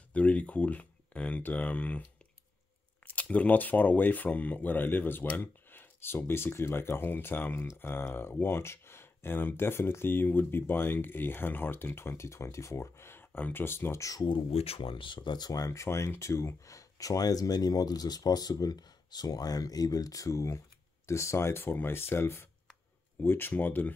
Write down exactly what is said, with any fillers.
they're really cool, and um, they're not far away from where I live as well. So basically like a hometown uh, watch, and I'm definitely would be buying a Hanhart in twenty twenty-four. I'm just not sure which one, so that's why I'm trying to try as many models as possible, so I am able to decide for myself which model